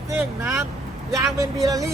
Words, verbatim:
ซิ่งนะครับยางเป็นพีรารี่